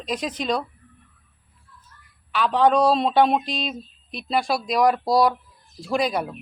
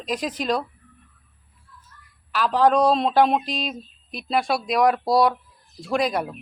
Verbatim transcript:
এসেছিল, আবারও মোটামুটি কীটনাশক দেওয়ার পর ঝরে গেল।